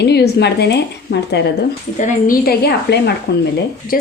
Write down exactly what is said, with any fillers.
ಏನು ಯೂಸ್ ಮಾಡ್ದೇನೆ ಮಾಡ್ತಾ ಇರೋದು. ಈ ಥರ ನೀಟಾಗಿ ಅಪ್ಲೈ ಮಾಡ್ಕೊಂಡ್ಮೇಲೆ ಜಸ್ಟ್